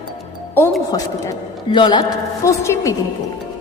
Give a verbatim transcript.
Om hospital, ললাট, Paschim Medinipur.